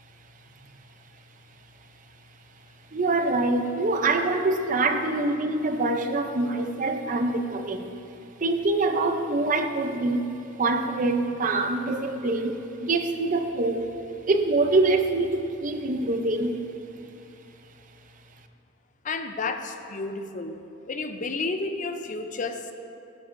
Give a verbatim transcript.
You are right. You know, I want to start believing in the version of myself I'm becoming. Thinking about who I could be, confident, calm, disciplined, gives me the hope. It motivates me to keep improving. And that's beautiful. When you believe in your future,